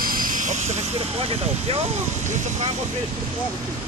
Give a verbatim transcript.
Ó, você vai ter o fogo, então. Ó, essa pra vocês, por favor.